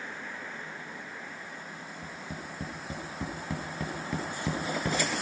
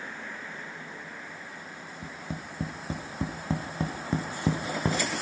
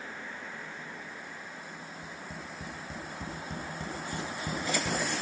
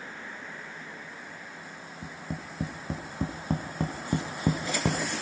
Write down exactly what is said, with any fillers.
(no speech)